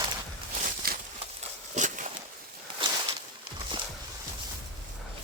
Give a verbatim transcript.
(no speech)